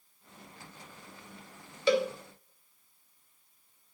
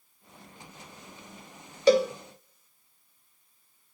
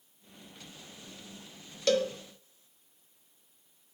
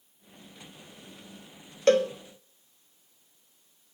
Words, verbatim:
(no speech)